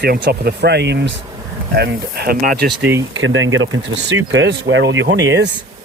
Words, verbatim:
on top of the frames, and Her Majesty can then get up into the supers where all your honey is.